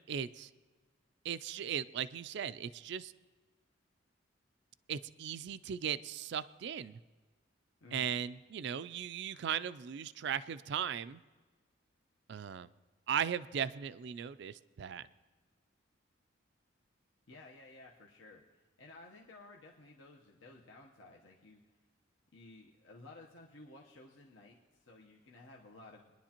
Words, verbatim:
It's it's it, like you said, it's just it's easy to get sucked in. Mm-hmm. And, you know, you you kind of lose track of time. Uh, I have definitely noticed that. Yeah, yeah, yeah, for sure. And I think there are definitely those those downsides. Like you, you a lot of times you watch shows at night, so you're gonna have a lot of